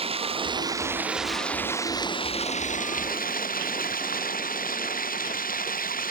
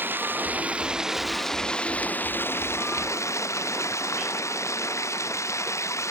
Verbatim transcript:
(no speech)